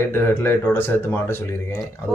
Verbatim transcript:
ஹெட்லைட்டோட சேர்த்து மாட்ட சொல்லியிருக்கேன். அது